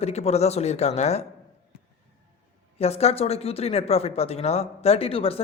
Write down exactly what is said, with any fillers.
பிரிக்க போகிறதா சொல்லியிருக்காங்க. எஸ்கார்ட்ஸோட கியூ த்ரீ நெட் ப்ராஃபிட் பார்த்தீங்கன்னா தேர்ட்டி டூ பர்சன்ட்